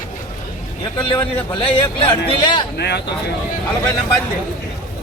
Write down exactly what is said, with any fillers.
એક જ લેવાની છે, ભલે એક લે અડધી લે. હાલો ભાઈ નામ બાંધી દે.